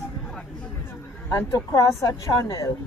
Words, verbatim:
and to cross a channel.